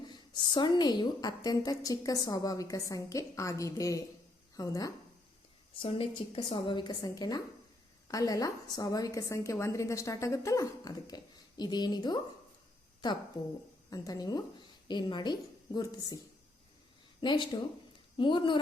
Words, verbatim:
ಸೊನ್ನೆಯು ಅತ್ಯಂತ ಚಿಕ್ಕ ಸ್ವಾಭಾವಿಕ ಸಂಖ್ಯೆ ಆಗಿದೆ. ಹೌದಾ? ಸೊನ್ನೆ ಚಿಕ್ಕ ಸ್ವಾಭಾವಿಕ ಸಂಖ್ಯೆನಾ? ಅಲ್ಲಲ್ಲ, ಸ್ವಾಭಾವಿಕ ಸಂಖ್ಯೆ ಒಂದರಿಂದ ಸ್ಟಾರ್ಟ್ ಆಗುತ್ತಲ್ಲ, ಅದಕ್ಕೆ ಇದೇನಿದು ತಪ್ಪು ಅಂತ ನೀವು ಏನು ಮಾಡಿ ಗುರುತಿಸಿ. ನೆಕ್ಸ್ಟು ಮೂರ್ನೂರ